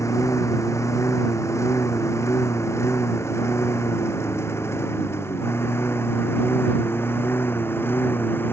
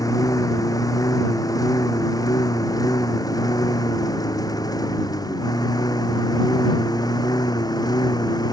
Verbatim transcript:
(no speech)